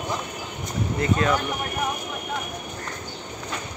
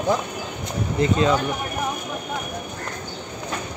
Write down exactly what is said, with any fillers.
देखिए आप लोग।